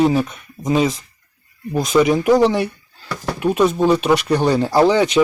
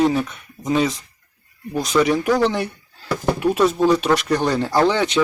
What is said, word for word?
вниз був зорієнтований, тут ось були трошки глини. Але